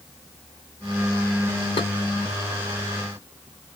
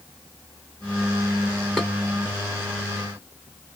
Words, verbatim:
(no speech)